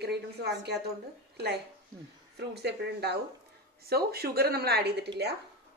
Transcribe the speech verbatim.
Items വാങ്ങിക്കാത്തതുകൊണ്ട് അല്ലേ, fruits എപ്പോഴും ഉണ്ടാവും. സോ ഷുഗർ നമ്മൾ ആഡ് ചെയ്തിട്ടില്ല.